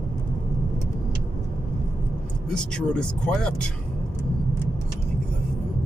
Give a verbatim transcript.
This road is quiet.